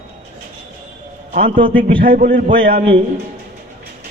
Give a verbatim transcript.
আন্তর্জাতিক বিষয়াবলীর বইয়ে আমি